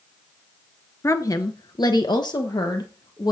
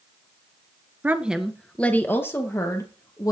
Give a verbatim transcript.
From him Letty also heard what